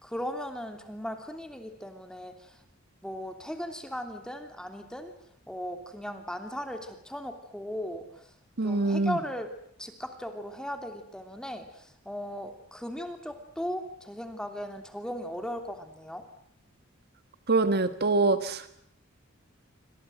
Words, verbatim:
그러면은 정말 큰일이기 때문에 뭐 퇴근 시간이든 아니든 어 그냥 만사를 제쳐놓고 좀 음, 해결을 즉각적으로 해야 되기 때문에 어 금융 쪽도 제 생각에는 적용이 어려울 것 같네요. 그러네요. 또